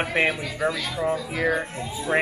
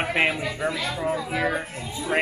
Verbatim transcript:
My family is very strong here in France.